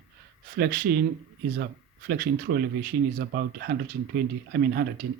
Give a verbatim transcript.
Flexion is a flexion through elevation is about one hundred twenty, I mean one hundred